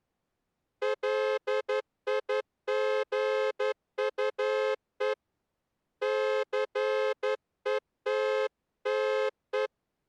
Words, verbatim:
(no speech)